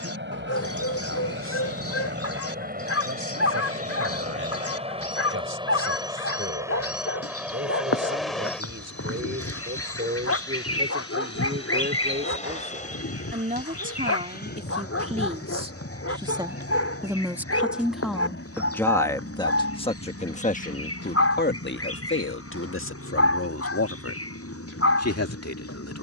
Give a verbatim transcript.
This effect can just such spores. They foresee that these grave dead spores will presently yield their place also. Another time, if you please, she said, with a most cutting calm. A jibe that such a confession could hardly have failed to elicit from Rose Waterford. She hesitated a little.